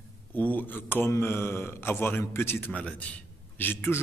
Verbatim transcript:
ou comme euh, avoir une petite maladie. J'ai toujours